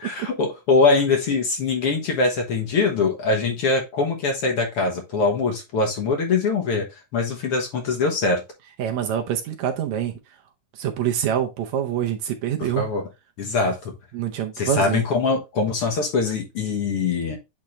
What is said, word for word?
Ou, ou ainda, se, se ninguém tivesse atendido, a gente ia, como que ia sair da casa? Pular o muro? Se pulasse o muro, eles iam ver. Mas no fim das contas deu certo. É, mas dava pra explicar também. Seu policial, por favor, a gente se Por perdeu. favor. Exato. Não tinha o que Vocês sabem fazer. como, como são essas coisas. E,